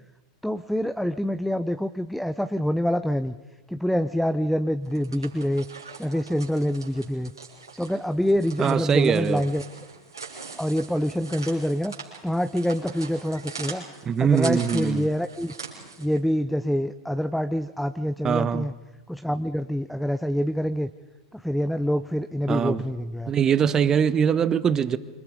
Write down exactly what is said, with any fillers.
तो फिर अल्टीमेटली आप देखो, क्योंकि ऐसा फिर होने वाला तो है नहीं कि पूरे एनसीआर रीजन में बीजेपी रहे या फिर सेंट्रल में भी बीजेपी रहे। तो अगर अभी ये रीजन हाँ सही कह रहे हो। लाएंगे और ये पॉल्यूशन कंट्रोल करेंगे ना, तो हाँ ठीक है, इनका फ्यूचर थोड़ा सिक्योर है। अदरवाइज फिर ये है ना कि ये भी जैसे अदर पार्टीज आती हैं चली हाँ जाती हैं, हाँ कुछ काम नहीं करती, अगर ऐसा ये भी करेंगे तो फिर ये ना लोग फिर इन्हें भी हाँ वोट नहीं देंगे यार। नहीं ये तो सही कह रहे हो, ये तो मतलब बिल्कुल ज- ज-